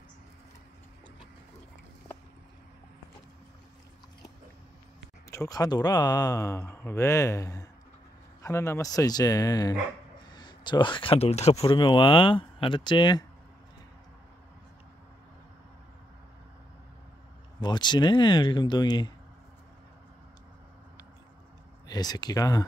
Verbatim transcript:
저 가 놀아. 왜? 하나 남았어 이제. 저 가 놀다가 부르면 와. 알았지? 멋지네 우리 금동이. 애새끼가.